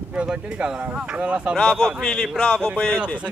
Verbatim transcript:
Bravo Fili, bravo băiete!